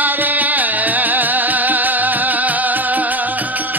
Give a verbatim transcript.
(no speech)